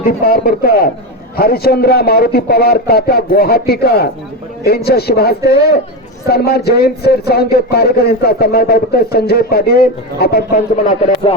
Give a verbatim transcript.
हरिश्चंद्र मारुती पवार तात्या गुवाहाटीकर यांच्या शुभ हस्ते सन्मान जयंत शेठ साळुंखे पारेकर यांचा सन्मान संजय पाटील आपण पंचमनाकडे